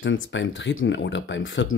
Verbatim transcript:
beim dritten oder beim vierten